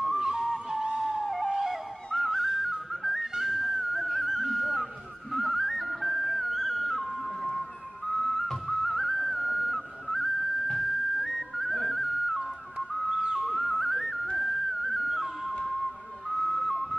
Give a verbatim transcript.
(no speech)